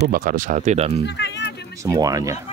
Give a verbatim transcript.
bakar sate dan semuanya.